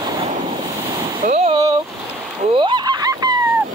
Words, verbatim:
Oh! Oh!